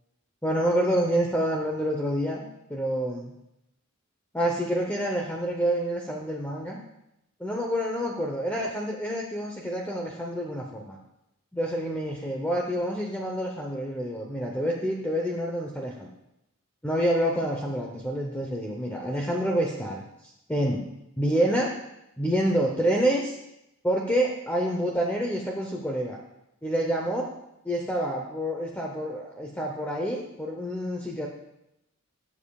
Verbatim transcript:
Bueno, no me acuerdo con quién estaba hablando el otro día, pero... Ah, sí, creo que era Alejandro que iba a venir al salón del manga. No me acuerdo, no me acuerdo. Era Alejandro, era que íbamos a quedar con Alejandro de alguna forma. Entonces alguien me dije, bueno, tío, vamos a ir llamando a Alejandro. Y yo le digo, mira, te voy a decir, te voy a decir dónde está Alejandro. No había hablado con Alejandro antes, ¿vale? Entonces le digo, mira, Alejandro va a estar en Viena viendo trenes porque hay un butanero y está con su colega. Y le llamó y estaba por, estaba por, estaba por ahí, por un sitio